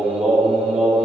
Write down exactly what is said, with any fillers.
Om